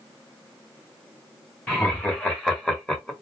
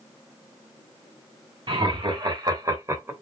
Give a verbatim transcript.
(no speech)